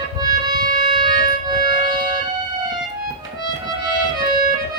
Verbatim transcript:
(no speech)